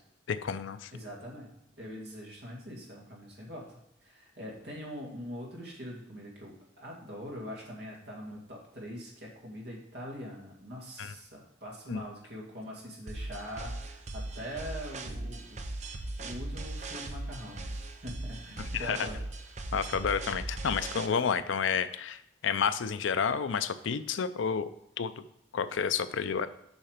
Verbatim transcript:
ter como não ser. Exatamente. Eu ia dizer justamente isso, era um caminho sem volta. É, tem um, um outro estilo de comida que eu adoro, eu acho também que tá no meu top três que é comida italiana. Nossa, passo Hum. mal, que eu como assim se deixar até o, o último fio de macarrão. Eu adoro. Nossa, eu adoro também. Não, mas então, vamos lá. Então é, é massas em geral, mais pra pizza ou tudo? Qual que é a sua predileta?